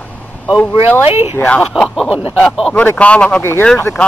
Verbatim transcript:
Oh, really? Yeah. Oh, no. What do they call them? Okay, here's the